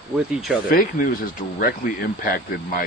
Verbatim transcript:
with each other. Fake news has directly impacted my